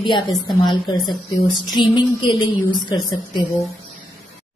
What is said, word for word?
भी आप इस्तेमाल कर सकते हो, स्ट्रीमिंग के लिए यूज कर सकते हो।